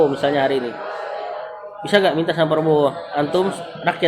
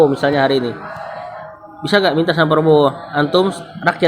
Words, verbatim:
Misalnya hari ini bisa gak minta sama Prabowo, antum rakyat